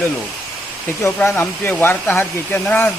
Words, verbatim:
ते उपरांत आमचे वार्ताहर किचन राज